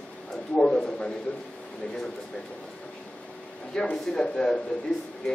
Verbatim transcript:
and two orders of magnitude in the case of the spectrum construction. And here we see that, uh, that this